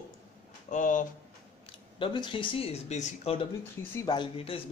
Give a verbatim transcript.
uh, W three C is basic, or W three C validator is